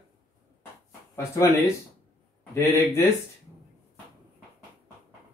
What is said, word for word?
First one is there exist